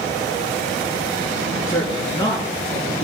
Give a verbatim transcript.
Sir, not